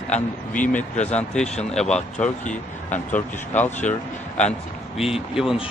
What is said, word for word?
And we made presentation about Turkey and Turkish culture, and we even